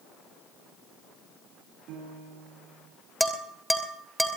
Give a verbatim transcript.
(no speech)